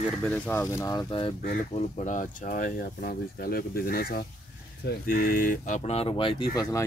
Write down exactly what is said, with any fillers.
तजर्बे के हिसाब के नाल तां बिल्कुल बड़ा अच्छा है अपना तुसीं कह लो एक बिजनेस आ ते अपना रवायती फसलां